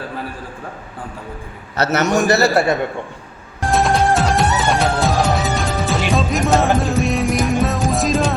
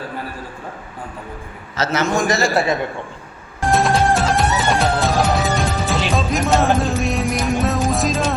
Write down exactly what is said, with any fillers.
Manager ಹತ್ರ ನಾನು ತಗೋತೀನಿ. ಅದು ನಮ್ಮ ಮುಂದೆಲ್ಲೇ ತಗೋಬೇಕು. ಅಭಿಮಾನವೇ ನಿನ್ನ ಉಸಿರ